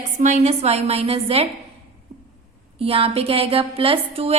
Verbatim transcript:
x minus Y minus Z, यहाँ पे क्या आएगा प्लस टू